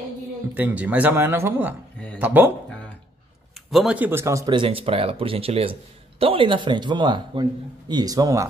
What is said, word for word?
Entendi, mas amanhã nós vamos lá, é, tá bom? Tá. Vamos aqui buscar uns presentes pra ela, por gentileza. Estão ali na frente, vamos lá. Isso, vamos lá.